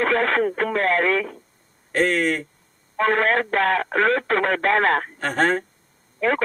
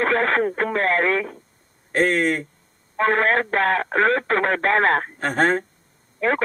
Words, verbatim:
Sai kuma yare. Eh. Wayar da Lotto Madana. Aha.